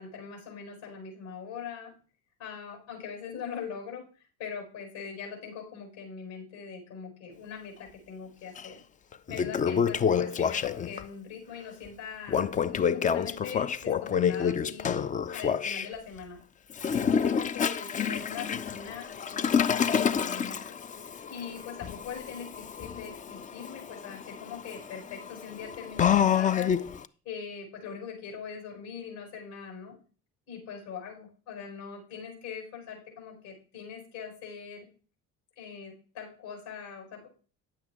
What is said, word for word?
levantarme más o menos a la misma hora, ah, aunque a veces no lo logro, pero, pues, eh, ya lo tengo como que en mi mente de como que una meta que tengo que hacer. Me The ayuda a que, Gerber pues, toilet pues, lleve como que flushing. un ritmo y no sienta como que one point two eight gallons per flush, justamente four point eight presionada liters per al final de flush. la semana. Tengo que tener una rutina, eh, y pues tampoco el el exi el exigirme, pues, a ser como que perfecto. Si un día termino cansada, Bye. eh, pues, lo único que quiero es dormir y no hacer nada, ¿no? Y, pues, lo hago. O sea, no tienes que esforzarte como que tienes que hacer, eh, tal cosa, o sea